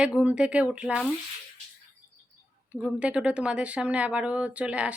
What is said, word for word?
ঘুম থেকে উঠলাম, ঘুম থেকে উঠে তোমাদের সামনে আবারও চলে আস